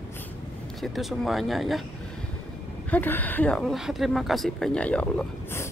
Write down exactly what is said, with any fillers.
Situ semuanya ya. Aduh ya Allah, terima kasih banyak ya Allah.